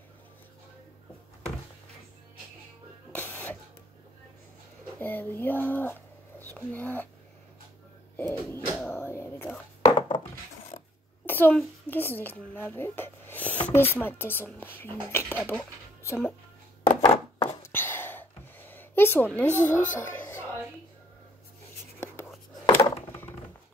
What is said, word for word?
There we go. There we go. There we go. So this is Maverick. This is my disinfused pebble. So my, this one. This is also.